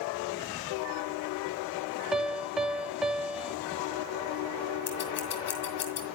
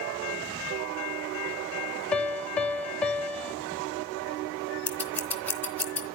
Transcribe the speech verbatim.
(no speech)